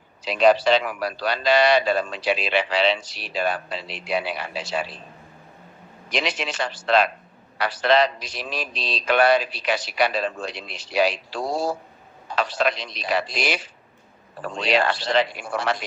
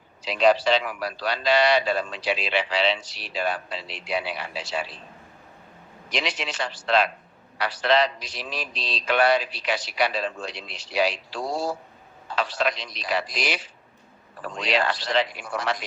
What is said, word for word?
sehingga abstrak membantu Anda dalam mencari referensi dalam penelitian yang Anda cari. Jenis-jenis abstrak. Abstrak di sini diklarifikasikan dalam dua jenis, yaitu abstrak indikatif, kemudian abstrak informatif.